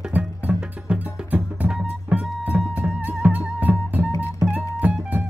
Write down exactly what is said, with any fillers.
(no speech)